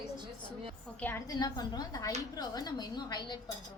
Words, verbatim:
Okay, அடுத்து என்ன பண்ணுறோம், இந்த ஐப்ரோவை நம்ம இன்னும் ஹைலைட் பண்ணுறோம்.